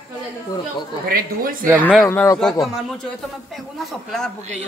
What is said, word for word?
Puro coco. Pero es dulce. De mero, mero coco. Voy a tomar mucho de esto, me pego una soplada porque yo